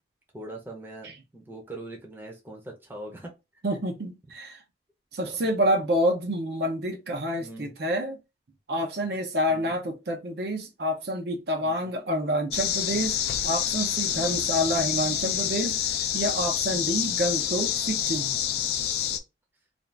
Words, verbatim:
थोड़ा सा मैं वो करूँ रिकग्नाइज कौन सा अच्छा होगा। सबसे बड़ा बौद्ध मंदिर कहाँ हम्म। स्थित है? Option A hmm. Sarnath Uttar Pradesh, option B Tawang Arunachal Pradesh, option C धर्मशाला हिमाचल प्रदेश या ऑप्शन डी गंगटोक सिक्किम।